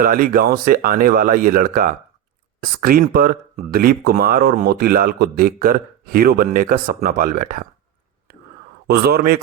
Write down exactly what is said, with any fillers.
Rally गांव से आने वाला ये लड़का स्क्रीन पर दिलीप कुमार और मोतीलाल को देखकर हीरो बनने का सपना पाल बैठा। उस दौर में एक